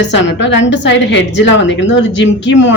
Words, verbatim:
ആണ് കേട്ടോ. രണ്ട് സൈഡ് ഹെഡ്ജിലാണ് വന്നിരിക്കുന്നത്. ഒരു ജിംകി മോഡൽ